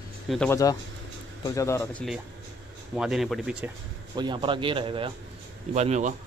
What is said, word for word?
क्योंकि दरवाज़ा तो ज़्यादा रख इसलिए वहाँ देने पड़ी पीछे, और यहाँ पर आगे रहेगा यार, बाद में होगा।